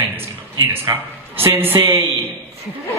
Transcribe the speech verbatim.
ないんですけど、いいですか？先生